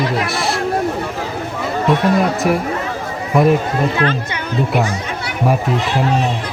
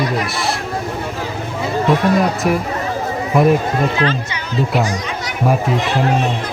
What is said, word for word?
পরিবেশ। এখানে আছে হরেক রকম দোকান, মাটি খেলনা